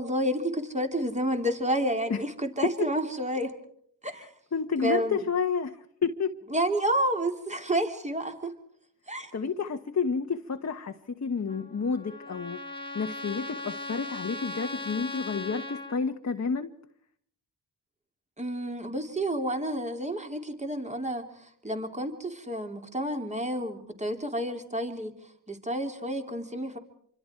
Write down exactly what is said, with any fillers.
الله يا ريتني كنت اتولدت في الزمن ده شوية يعني كنت عِشت معاهم شوية. كنت كبرت فآمم شوية. يعني آه، بس ماشي بقى. طَب أنتِ حسّيتِ إن أنتِ في فترة حسّيتِ إن مودِك أو نفسيتِك أثّرت عليكِ لدرجة إن أنتِ غيّرتِ ستايلِك تمامًا؟ إمم، بُصّي هو أنا زي ما حكيت لِك كده إنه أنا لمّا كنت في مجتمعٍ ما واضطريت أغيّر ستايلي لstyle شوية يكون semi